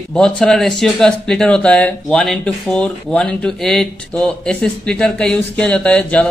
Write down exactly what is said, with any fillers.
बहुत सारा रेशियो का स्प्लिटर होता है, one into four, one into eight, तो ऐसे स्प्लिटर का यूज किया जाता है ज्यादा